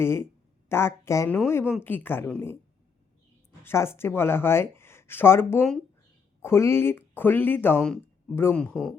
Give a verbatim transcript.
তা কেন এবং কী কারণে? শাস্ত্রে বলা হয়, সর্বং খল্লি খল্লিদং ব্রহ্ম।